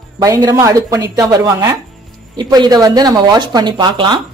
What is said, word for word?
பயங்கரமா அடுக்கு பண்ணிட்டு தான் வருவாங்க. இப்போ இத வந்து நம்ம வாஷ் பண்ணி பார்க்கலாம்.